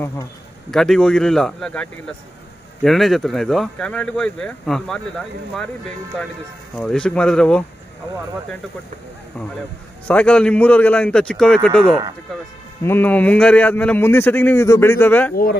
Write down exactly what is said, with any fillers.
ಘಾಟಿಗೆ ಹೋಗಿರಲಿಲ್ಲ? ಇಲ್ಲ, ಘಾಟಿಗೆ ಇಲ್ಲ ಸರ್. ಎರಡನೇ ಜಾತ್ರೆನ ಇದು? ಕ್ಯಾಮೆರಾಟಿಗೆ ಹೋಗಿದ್ವಿ, ಮಾರಲಿಲ್ಲ, ಇಲ್ಲಿ ಮಾರಿ ಬೇಗ ತಗೊಂಡಿದ್ವಿ. ಹೌದು, ಎಷ್ಟಕ್ಕೆ ಮಾರಿದ್ರೆ ಅವು? ಅವು ಅರವತ್ತೆಂಟು ಕೊಟ್ಟು. ಸಾಕಲ್ಲ, ನಿಮ್ಮೂರವ್ರಿಗೆಲ್ಲ ಇಂಥ ಚಿಕ್ಕವೇ ಕಟ್ಟೋದು. ಚಿಕ್ಕವೇ ಮುಂಗಾರಿ ಆದ್ಮೇಲೆ ಮುಂದಿನ ಸತಿಗೆ ನೀವು ಇದು ಬೆಳಿತವೆ.